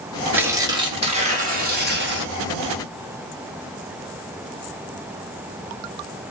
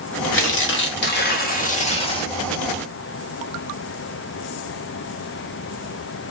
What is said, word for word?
(no speech)